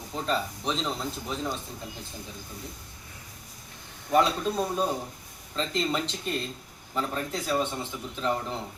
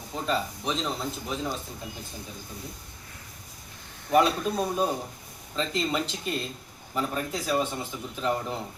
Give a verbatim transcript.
పూట భోజనం మంచి భోజన వస్తువులు కల్పించడం జరుగుతుంది. వాళ్ళ కుటుంబంలో ప్రతి మంచికి మన ప్రగతి సేవా సంస్థ గుర్తు రావడం